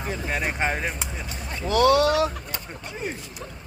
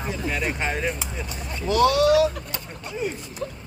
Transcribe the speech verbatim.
Mereka öyle mi? Oo.